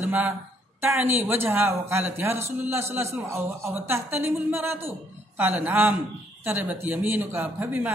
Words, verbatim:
ما تعني وجهها وقالت يا رسول الله صلى الله عليه وسلم أو تحتلم المرأة قال نعم تربت يمينك فبما